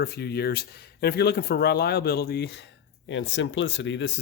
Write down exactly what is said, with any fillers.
a few years. And if you're looking for reliability and simplicity, this is